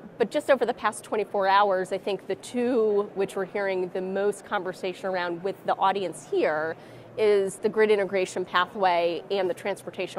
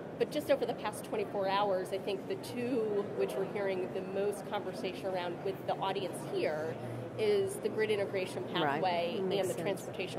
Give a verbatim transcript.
But just over the past twenty-four hours, I think the two which we're hearing the most conversation around with the audience here is the grid integration pathway right. and the sense. transportation